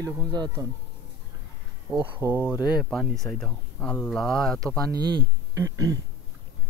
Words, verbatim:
কোন জায়গাতন ওহো রে পানি চাই দাও আল্লাহ এত পানি